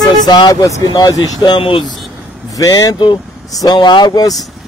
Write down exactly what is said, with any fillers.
Essas águas que nós estamos vendo são águas